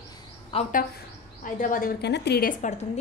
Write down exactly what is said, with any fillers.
Out of Hyderabad ఎవరికైనా three days పడుతుంది.